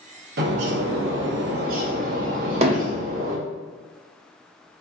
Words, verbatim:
(no speech)